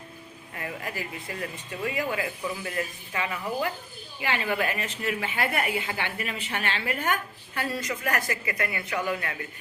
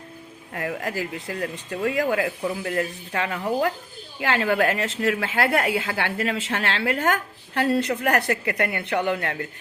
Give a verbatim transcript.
ايوه ادي البسله مستويه، ورق الكرنب اللذيذ بتاعنا اهوت. يعني ما بقناش نرمي حاجه، اي حاجه عندنا مش هنعملها هنشوف لها سكه تانية ان شاء الله ونعمل.